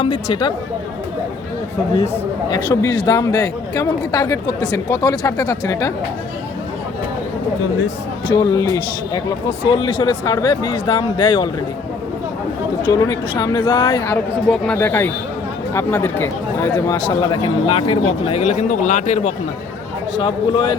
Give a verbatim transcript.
দাম দিচ্ছে এটা একশো বিশ দাম দেয়। কেমন কি টার্গেট করতেছেন, কত হলে ছাড়তে চাচ্ছেন এটা? চল্লিশ চল্লিশ এক লক্ষ চল্লিশ হলে ছাড়বে, বিশ দাম দেয় অলরেডি। তো চলুন একটু সামনে যাই, আরও কিছু বকনা দেখাই আপনাদেরকে। এই যে মাশাআল্লাহ দেখেন লাটের বকনা, এগুলো কিন্তু লাটের বকনা, সবগুলো